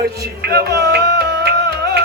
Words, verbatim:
शिकवा